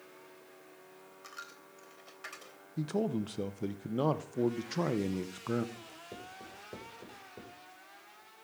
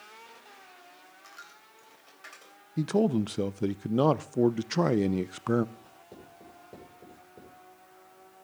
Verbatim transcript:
He told himself that he could not afford to try any experiment.